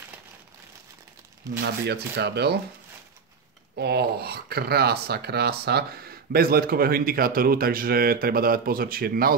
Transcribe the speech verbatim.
Nabíjací kábel. Oh, krása, krása. Bez ledkového indikátoru, takže treba dávať pozor, či je naozaj